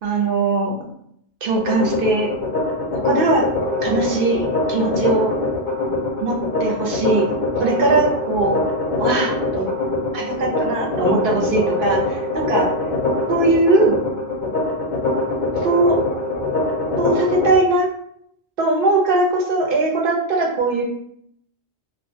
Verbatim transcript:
あの、共感して、ここでは悲しい気持ちを持って欲しい、これからこう、わあと、あ、良かったなと思って欲しいとか、なんかそういうそうそうさせたいなと思うからこそ、英語だったらこういう